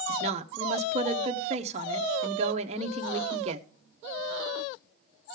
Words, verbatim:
If not, we must put a good face on it and go in anything we can get.